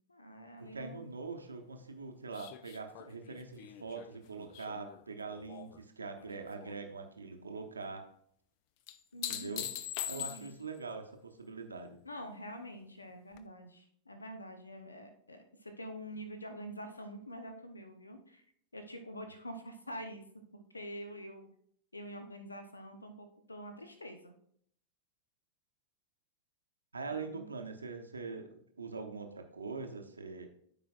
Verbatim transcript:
Ah, Porque aí no Notion eu consigo, sei lá, Six pegar cartridges referência de being foto e ejected from the colocar, cylinder pegar revolver links que agre- after full. agregam aquilo, colocar, entendeu? Uhum. Eu acho Sim. isso legal, essa possibilidade. Não, realmente, é verdade. É verdade. É, é- é- você tem um nível de organização muito melhor que o meu, viu? Eu te, vou te confessar isso, porque eu, eu, eu em organização tô um pouco, tô uma tristeza. Aí além do Uhum. planner, você, você usa alguma outra coisa? Você